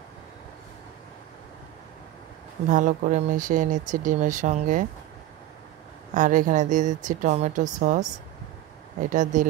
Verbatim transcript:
ভালো করে মিশিয়ে নিচ্ছি ডিমের সঙ্গে। আর এখানে দিয়ে দিচ্ছি টমেটো সস। এটা দিলে